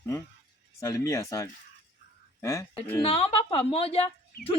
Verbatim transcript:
Hmm? Salimia sana. Eh? Tunaomba pamoja.